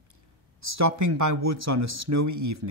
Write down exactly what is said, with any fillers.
Stopping by woods on a snowy evening.